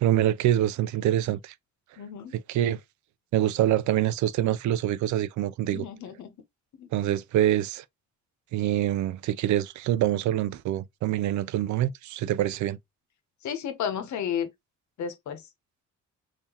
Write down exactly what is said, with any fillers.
Pero mira que es bastante interesante, Ujú. de que me gusta hablar también estos temas filosóficos así como contigo. Entonces, pues, em, si quieres, los vamos hablando también en otros momentos, si te parece bien. Sí, sí, podemos seguir después.